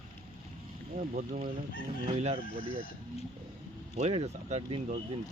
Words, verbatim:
ভদ্রমহিলা মহিলার বডি আছে, হয়ে গেছে সাত আট দিন দশ দিন।